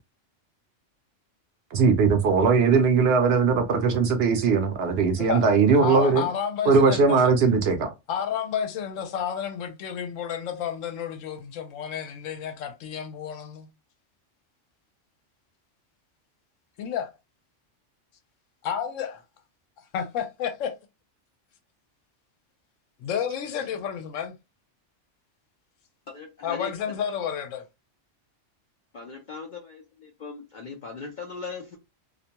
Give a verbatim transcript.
C ഇപ്പൊ ഇത് follow ചെയ്തില്ലെങ്കിൽ അവരതിന്റെ റെപ്രിക്കഷൻസ് ഫേസ് ചെയ്യണം. അത് ഫേസ് ചെയ്യാൻ ധൈര്യമുള്ളവര് ഒരു പക്ഷേ മാറി ചിന്തിച്ചേക്കാം. ആറാം വയസ്സിൽ എന്റെ സാധനം വെട്ടിയെറിയുമ്പോൾ എന്റെ തന്ത എന്നോട് ചോദിച്ച, മോനെ നിന്റെ ഞാൻ കട്ട് ചെയ്യാൻ പോവാണെന്ന്. ഇല്ല, there is a difference, man. Valsan sir പറയട്ടെ. പതിനെട്ടാമത്തെ വയസ്സിൽ ഇപ്പം അല്ലെങ്കിൽ പതിനെട്ടെന്നുള്ള